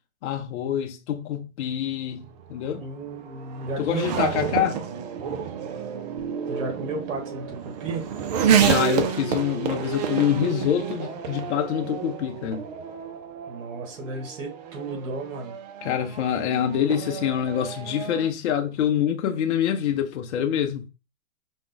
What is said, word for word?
arroz, tucupi, entendeu? Hum, já Tu gosta comeu de pato? tacacá? Já comeu pato no tucupi? Já, eu fiz um- uma vez eu comi um risoto de pato no tucupi, cara. Nossa, deve ser tudo, ó, mano. Cara, foi uma- é uma delícia, assim, é um negócio diferenciado que eu nunca vi na minha vida, pô, sério mesmo.